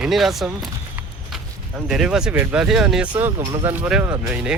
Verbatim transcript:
हिँडिरहेको छौँ अनि धेरै पछि भेट भएको थियो अनि यसो घुम्न जानु पर्यो भनेर हिँडेँ।